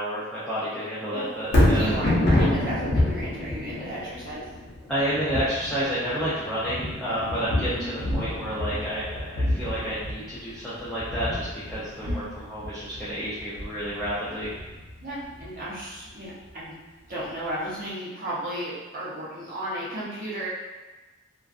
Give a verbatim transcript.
or if my body could handle that, but, Do you uh into that from the Grinch? Are you into exercise? I am into exercise, I never liked running, um, but I'm getting to the point where, like, I I feel like I need to do something like that just because the work from home is just gonna age me really rapidly. Yeah, and I'm sh you know, I don't know what I'm listening. You probably are working on a computer